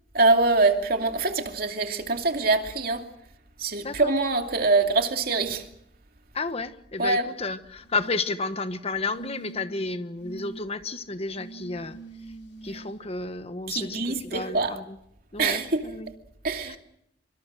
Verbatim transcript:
Ah ouais, ouais, purement. En fait, c'est pour ça, c'est c'est comme ça que j'ai appris, hein. C'est D'accord. purement euh, grâce aux séries. Ah ouais. Eh ben Ouais. écoute, euh, enfin, après je t'ai pas entendu parler anglais, mais t'as des, des automatismes déjà qui, euh, qui font que on se Qui dit que glisse tu des dois le fois. parler. Ouais. Oui, oui.